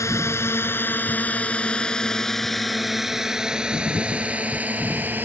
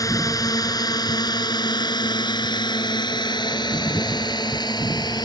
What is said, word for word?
(no speech)